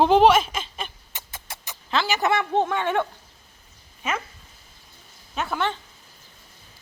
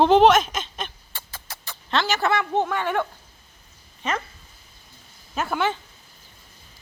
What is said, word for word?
ปุ๊บปุ๊บปุ๊บเอ๊ะเอ๊ะเอ๊ะห้ามยับเข้ามาปุ๊บมาเลยลูกห้ามยับเข้ามา